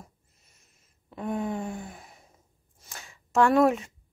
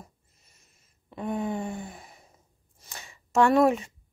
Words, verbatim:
по ноль